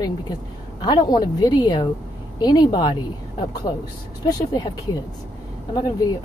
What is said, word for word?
because I don't want to video anybody up close, especially if they have kids. I'm not going to video